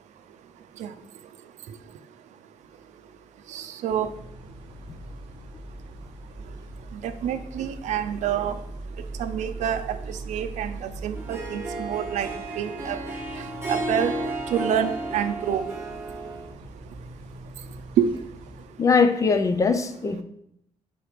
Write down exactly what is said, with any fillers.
Yeah. So definitely, and uh, it's a make a appreciate and the simple things more like being a, able to learn and grow. Yeah, it really does. It